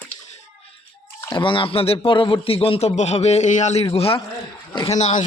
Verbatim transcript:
এবং আপনাদের পরবর্তী গন্তব্য হবে এই আলীর গুহা। এখানে